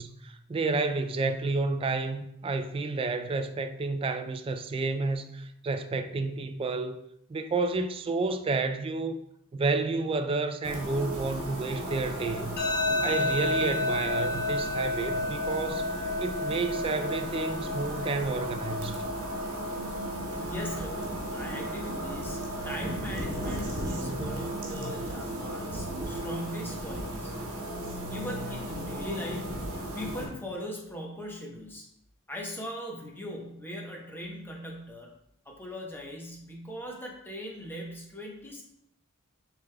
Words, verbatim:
They arrive exactly on time. I feel that respecting time is the same as respecting people because it shows that you value others and don't want to waste their day. I really admire this habit because it makes everything smooth and organized. Yes, Ravi, I agree with this. Time management is one of the Japan's strongest points. Even in daily life, people follows proper schedules. I saw a video where a train conductor apologized because the train left twenty